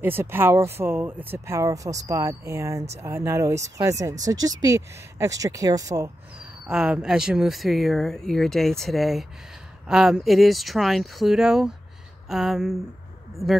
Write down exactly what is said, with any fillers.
it's a powerful, it's a powerful spot, and uh, not always pleasant. So just be extra careful um, as you move through your, your day today. Um, it is trine Pluto. Um, Mercury